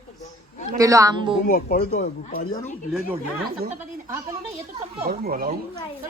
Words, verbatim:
પેલો આંબો પડતો પાડિયાનો લેજો કે હા પેલો નહીં એ તો ચંપો